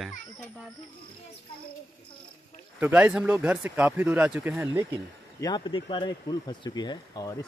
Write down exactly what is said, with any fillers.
तो गाइज हम लोग घर से काफ़ी दूर आ चुके हैं, लेकिन यहाँ पे देख पा रहे हैं पुल फंस चुकी है और इस